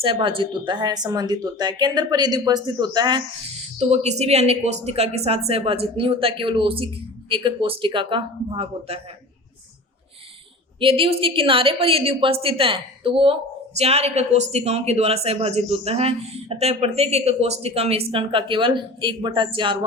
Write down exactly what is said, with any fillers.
सहभाजित होता है, संबंधित होता है। केंद्र पर यदि उपस्थित होता है तो वो किसी भी अन्य कोशिका के साथ सहभाजित नहीं होता, केवल उसी एक कोशिका का भाग होता है। यदि उसके किनारे पर यदि उपस्थित है तो वो चार एकक कोशिकाओं के द्वारा सहभाजित होता है। अतः प्रत्येक एकक कोशिका में इस कण का केवल एक बटा चार